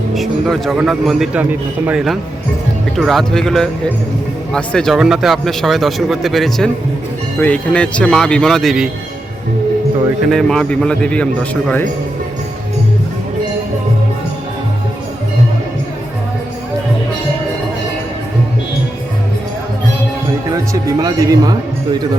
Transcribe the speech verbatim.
সুন্দর জগন্নাথ মন্দিরটা আমি প্রথমবার এলাম, একটু রাত হয়ে গেলে আসতে জগন্নাথে আপনার সবাই দর্শন করতে পেরেছেন। তো এইখানে হচ্ছে মা বিমলা দেবী, তো এখানে মা বিমলা দেবী আমি দর্শন করাই। এখানে হচ্ছে বিমলা দেবী মা, তো এটা